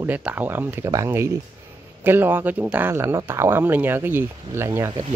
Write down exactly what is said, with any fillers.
để tạo âm thì các bạn nghĩ đi, cái loa của chúng ta là nó tạo âm là nhờ cái gì? Là nhờ cái